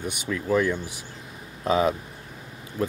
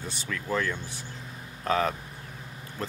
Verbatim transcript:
the Sweet Williams uh, with